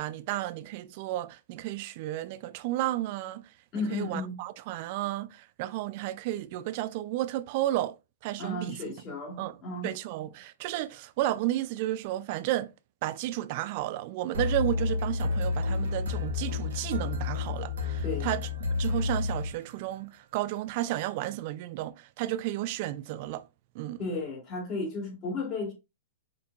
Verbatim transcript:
啊，你大了你可以做，你可以学那个冲浪啊，你可以玩嗯划船啊，然后你还可以有个叫做 water polo，它也是种嗯，比赛，水球，嗯，水嗯球。就是我老公的意思就是说，反正把基础打好了，我们的任务就是帮小朋友把他们的这种基础技能打好了。他对。之之后上小学、初中、高中，他想要玩什么运动，他就可以有选择了。嗯。对，他可以就是不会被